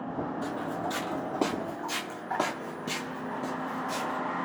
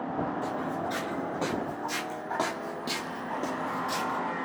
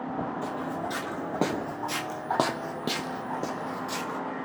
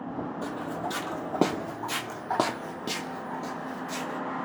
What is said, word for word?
(no speech)